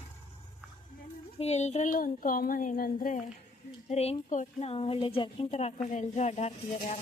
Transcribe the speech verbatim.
ಎಲ್ಲರಲ್ಲೂ ಒಂದು ಕಾಮನ್ ಏನಂದರೆ ರೈನ್ ಕೋಟ್ನ ಒಳ್ಳೆ ಜರ್ಕಿನ್ ಥರ ಹಾಕೊಂಡು ಎಲ್ಲರೂ ಅಡ್ಡಾಡ್ತಿದ್ದಾರೆ.